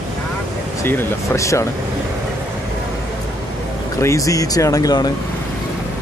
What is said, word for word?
സീനില്ല, ഫ്രഷാണ്. ക്രേസി ഈച്ചയാണെങ്കിലാണ്